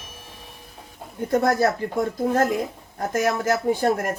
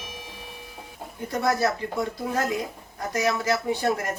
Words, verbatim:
इथं भाजी आपली परतून झाली. आता यामध्ये आपण शेंगदाण्याचा